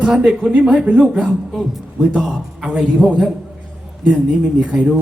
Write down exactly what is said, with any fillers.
พาเด็กคนนี้มาให้เป็นลูกเรามือต่อเอาไงดีพ่อท่านเรื่องนี้ไม่มีใครรู้